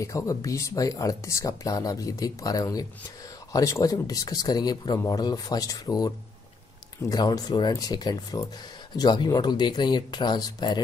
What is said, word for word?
देखा होगा बीस बाई अड़तीस का प्लान आप ये देख पा रहे होंगे और इसको आज हम डिस्कस करेंगे पूरा model, first floor, ground floor and second floor. जो अभी मॉडल देख रहे हैं ये ट्रांसपेरेंट